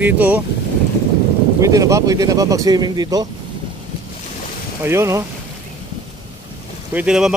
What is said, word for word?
Dito, pwede na ba? Pwede na ba mag-swimming dito? Ayun, oh. Pwede na ba